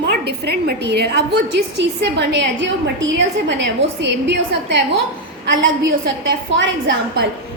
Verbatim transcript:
और different material. अब वो जिस चीज़ से बने हैं, जो मटेरियल से बने हैं, वो सेम भी हो सकता है, वो अलग भी हो सकता है। For example